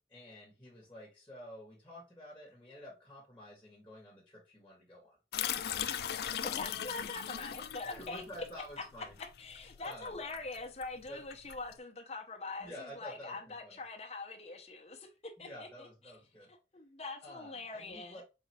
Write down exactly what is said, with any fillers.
And he was like, so we talked about it, and we ended up compromising and going on the trip she wanted to go on. That's okay. Which I thought was funny. That's um, hilarious, right? Doing what she wants is the compromise. Yeah, She's like, I'm not funny. trying to have any issues. Yeah, that was that was good. That's uh, hilarious.